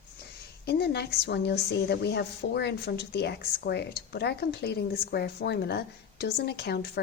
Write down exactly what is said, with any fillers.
In the next one, you'll see that we have four in front of the x squared, but our completing the square formula doesn't account for